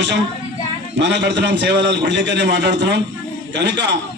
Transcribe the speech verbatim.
మాట్లాడుతున్నాం, సేవలాల్ గుడి దగ్గరనే మాట్లాడుతున్నాం కనుక